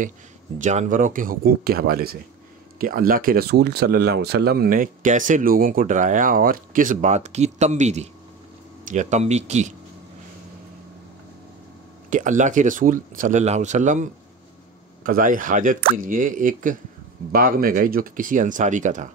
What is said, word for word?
जानवरों के हुकूक़ के हवाले से कि अल्लाह के रसूल सल्लल्लाहु अलैहि वसल्लम ने कैसे लोगों को डराया और किस बात की तंबीह दी या तंबीह की कि अल्लाह के रसूल सल्लल्लाहु अलैहि वसल्लम क़ज़ाए हाजत के लिए एक बाग में गए जो कि किसी अंसारी का था।